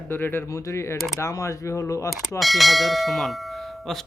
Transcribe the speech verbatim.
ধরে এটার মজুরি এটার দাম আসবে হলো অষ্টআশি হাজার সমান